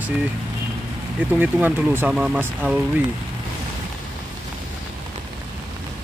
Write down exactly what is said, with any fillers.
Si hitung-hitungan dulu sama Mas Alwi.